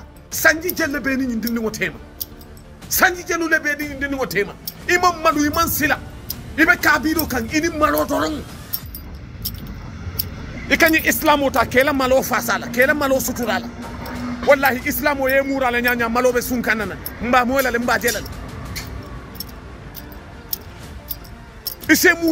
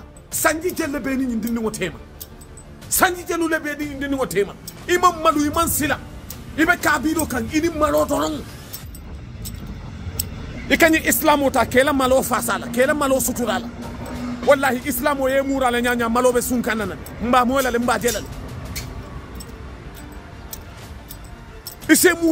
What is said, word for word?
sanji jelle be ni ndini wotema sanji jelu le be ni ndini wotema imam malu iman sila ibe kabiro kan ini malo dorong ikani islamo ta kela malo fasala kela malo suturala wallahi islamo ye murala nyanya malo be sunkanana mba mola le mba jelale ise